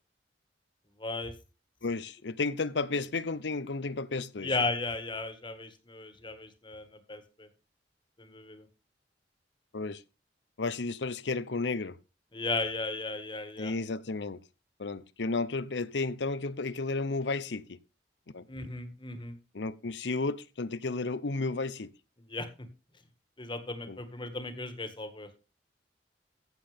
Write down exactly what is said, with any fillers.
Vai. Pois, eu tenho tanto para P S P como tenho, como tenho para P S dois já. Ya, ya, ya, já viste, no, já viste na, na P S P, sem dúvida. Pois. Vais ter histórias que era com o negro. Ya, ya, ya, ya, ya. Exatamente. Pronto, que eu na altura, até então, aquilo, aquilo era o meu Vice City. Não, Uhum, uhum. não conhecia outro, portanto, aquele era o meu Vice City. Ya. Exatamente, foi o primeiro também que eu joguei, salvo erro.